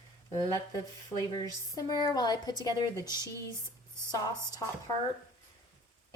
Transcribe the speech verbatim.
Let the flavors simmer while I put together the cheese sauce top part.